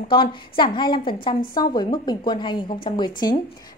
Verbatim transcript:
con, giảm hai mươi lăm phần trăm so với mức bình quân hai nghìn không trăm mười chín.